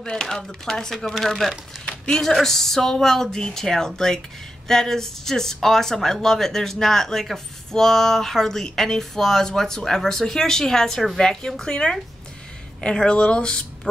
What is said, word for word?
bit of the plastic over here, but these are so well detailed. Like, that is just awesome. I love it. There's not like a flaw, hardly any flaws whatsoever. So here she has her vacuum cleaner and her little spray